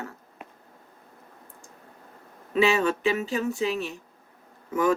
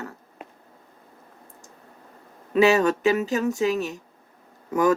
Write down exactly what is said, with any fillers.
내 헛된 평생에 뭐